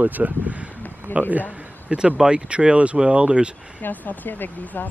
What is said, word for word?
It's a, uh, it's a bike trail as well. There's